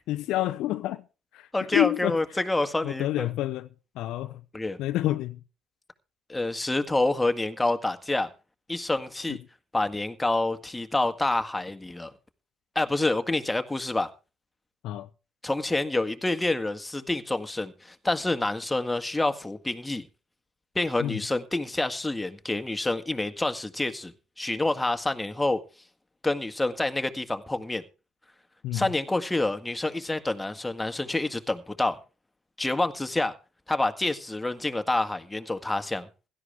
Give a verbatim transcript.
你笑出来。OK OK， 我这个我算你。我得两分了。好 ，OK， 来到你。呃，石头和年糕打架，一生气把年糕踢到大海里了。哎，不是，我跟你讲个故事吧。好。从前有一对恋人私定终身，但是男生呢需要服兵役，便和女生定下誓言，给女生一枚钻石戒指，许诺她三年后跟女生在那个地方碰面。三年过去了，女生一直在等男生，男生却一直等不到。绝望之下，他把戒指扔进了大海，远走他乡。